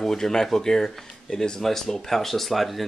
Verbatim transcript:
With your MacBook Air, it is a nice little pouch to slide it in.